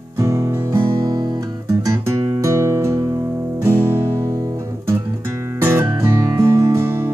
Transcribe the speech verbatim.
(no speech)